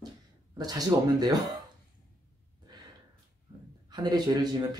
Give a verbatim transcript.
나 자식 없는데요. 하늘에 죄를 지으면